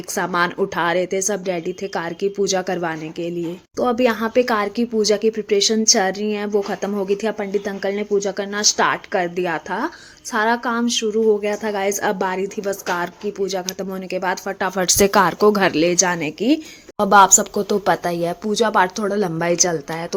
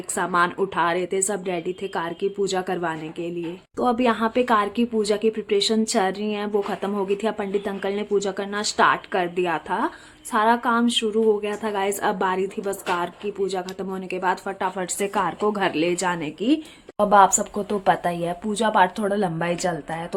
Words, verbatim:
सामान उठा रहे थे, सब रेडी थे कार की पूजा करवाने के लिए। तो अब यहाँ पे कार की पूजा की प्रिपरेशन चल रही है, वो खत्म हो गई थी। अब पंडित अंकल ने पूजा करना स्टार्ट कर दिया था, सारा काम शुरू हो गया था गाइस। अब बारी थी बस कार की पूजा खत्म होने के बाद फटाफट से कार को घर ले जाने की। अब आप सबको तो पता ही है पूजा पाठ थोड़ा लंबा ही चलता है, तो